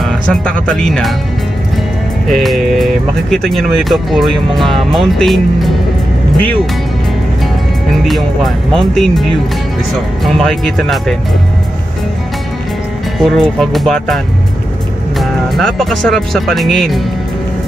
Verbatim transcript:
uh, Santa Catalina, eh, makikita niyo naman dito puro yung mga mountain view, hindi yung one, mountain view resort ang makikita natin. Puro kagubatan na napakasarap sa paningin.